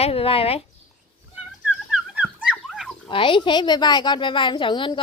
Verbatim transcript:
บายบายไหมไว้ใช้บายบายก่อนบายบายมันเสียเงินก่อน